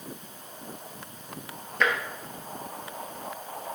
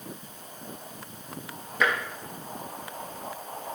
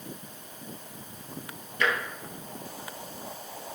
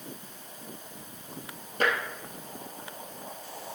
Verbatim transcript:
(no speech)